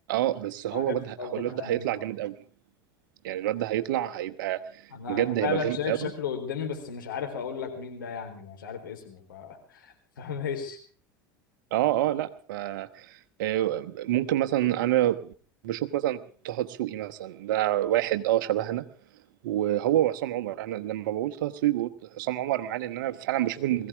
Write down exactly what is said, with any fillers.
اه بس هو الواد هو الواد ده هيطلع جامد قوي. يعني الواد ده هيطلع هيبقى انا انا بجد هيبقى فعلا فيه شايف اب. شكله قدامي، بس مش عارف اقول لك مين ده، يعني مش عارف اسمه ف فماشي. اه اه لا ف آه، ممكن مثلا انا بشوف مثلا طه دسوقي مثلا، ده واحد اه شبهنا. وهو وعصام عمر، انا لما بقول طه دسوقي بقول حسام عمر معاه، لان انا فعلا بشوف ان